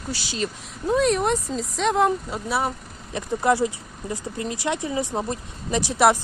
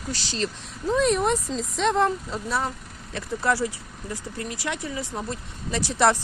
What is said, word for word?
кущів. Ну і ось місцева, одна, як то кажуть, достопримічательність, мабуть, начитався